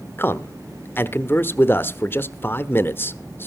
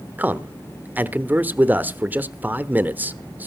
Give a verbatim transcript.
Come and converse with us for just five minutes